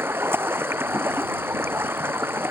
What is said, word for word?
(no speech)